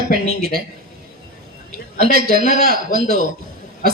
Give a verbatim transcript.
Pending ಇದೆ. ಅಂದ್ರೆ ಜನರ ಒಂದು